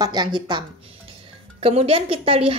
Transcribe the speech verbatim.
yang hitam. Kemudian kita lihat